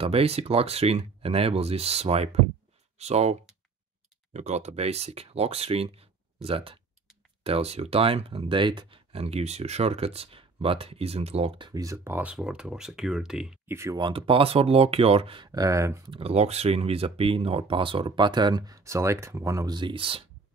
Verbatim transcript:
the basic lock screen enables this swipe. So you got a basic lock screen that tells you time and date and gives you shortcuts, but isn't locked with a password or security. If you want to password lock your uh, lock screen with a pin or password pattern, select one of these.